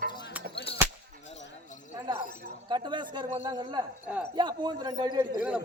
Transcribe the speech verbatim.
கட்டு வயசுக்காரங்க வந்தாங்கல்ல ஏன் அப்போ வந்து ரெண்டு அடி அடிக்கிறீங்க